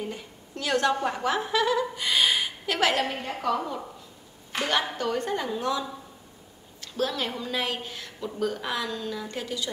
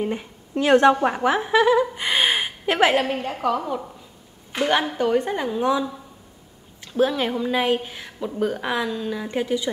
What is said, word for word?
này, nhiều rau quả quá. Thế vậy là mình đã có một bữa ăn tối rất là ngon. Bữa ăn ngày hôm nay một bữa ăn theo tiêu chuẩn